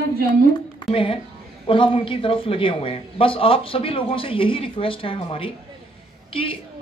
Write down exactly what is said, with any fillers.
जम्मू में है और हम उनकी तरफ लगे हुए हैं। बस आप सभी लोगों से यही रिक्वेस्ट है हमारी कि